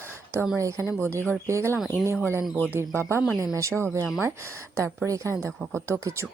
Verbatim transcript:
তো আমরা এখানে বৌদির ঘর পেয়ে গেলাম। ইনি হলেন বৌদির বাবা, মানে মেশো হবে আমার। তারপর এখানে দেখো কত কিছু